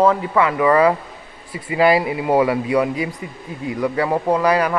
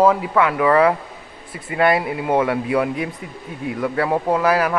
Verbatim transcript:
on the Pandora sixty-nine in the mall and beyond games to T V. Look them up online and